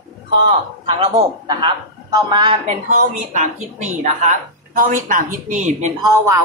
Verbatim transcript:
ข้อทั้งระบบนะครับต่อมา mental มีสามทิศหนีนะครับท่อมีสามทิศหนี mental valve